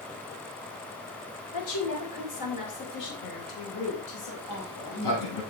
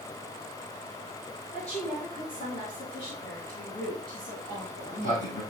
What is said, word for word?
But she never could summon up sufficient nerve to be rude to so awful.